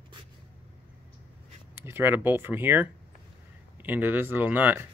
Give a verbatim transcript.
You thread a bolt from here into this little nut.